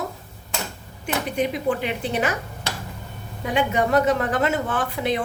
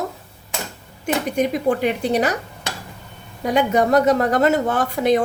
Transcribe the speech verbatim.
திருப்பி திருப்பி போட்டு எடுத்திங்கன்னா நல்லா கம கம கமன்னு வாசனையோட